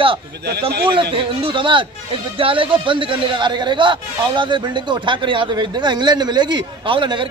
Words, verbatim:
तो संपूर्ण हिंदू समाज इस विद्यालय को बंद करने का कार्य करेगा। आंवला से बिल्डिंग को उठाकर यहाँ से भेज देगा, इंग्लैंड मिलेगी आंवला नगर।